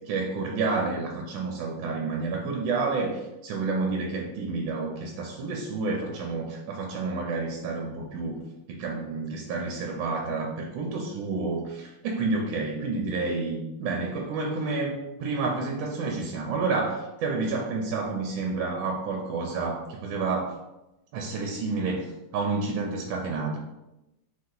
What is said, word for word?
che è cordiale la facciamo salutare in maniera cordiale, se vogliamo dire che è timida o che sta sulle sue facciamo la facciamo magari stare un po' più che ca mhmm, che sta riservata per conto suo e quindi okay. Quindi direi bene, co come come prima presentazione ci siamo. Allora te avevi già pensato, mi sembra, a qualcosa che poteva essere simile a un incidente scatenato.